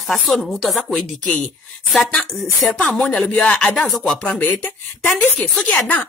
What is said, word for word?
façon mutoza ko éduquer Satan serpent mon le bio Adam za ko apprendre ete tandis que ce qui Adam